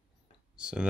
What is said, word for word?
So